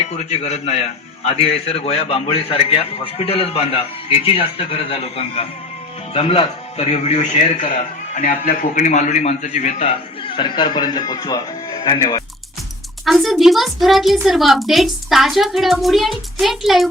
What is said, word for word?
करूची गरज नाही. आधी हैसर गोया बांबोळी सारख्या हॉस्पिटलच बांधा, याची जास्त गरज आहे लोकांका. जमलाच तर हे व्हिडिओ शेअर करा आणि आपल्या कोकणी मालवणी माणसाची व्यथा सरकारपर्यंत पोहोचवा. धन्यवाद. आमचे दिवसभरातले सर्व अपडेट्स, ताज्या घडामोडी आणि थेट लाईव्ह